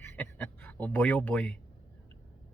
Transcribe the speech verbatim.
Uboy-uboy.